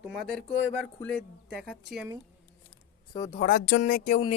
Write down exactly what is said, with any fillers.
তোমাদেরকেও এবার খুলে দেখাচ্ছি আমি। তো ধরার জন্যে কেউ নেই।